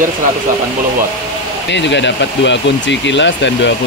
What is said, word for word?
seratus delapan puluh watt. Ini juga dapat dua kunci kilas dan dua kunci